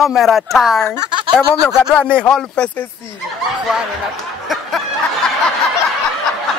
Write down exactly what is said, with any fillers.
Mera tang. E mo me ka do ni hall pese si.